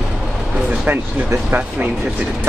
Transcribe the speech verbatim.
The suspension of this bus means that it is